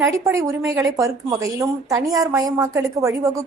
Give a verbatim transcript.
அடிப்படை உரிமைகளை பறிக்கும் வகையிலும் தனியார் மயமாக்கலுக்கு வழிவகுக்கும்